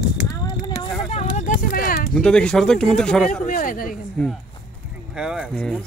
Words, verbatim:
মুন্তা দেখি সরো তো একটু, মুন্তা সরো।